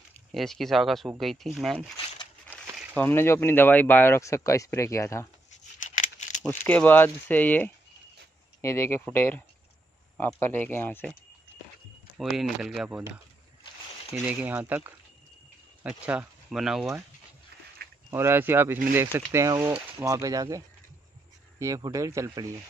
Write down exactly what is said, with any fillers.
ये इसकी शाखा सूख गई थी मैन। तो हमने जो अपनी दवाई बायोरक्षक का स्प्रे किया था उसके बाद से ये ये देखे फुटेर आपका लेके यहाँ से और ये निकल गया पौधा। ये देखिए यहाँ तक अच्छा बना हुआ है। और ऐसे आप इसमें देख सकते हैं वो वहाँ पे जाके ये फुटेर चल पड़ी है।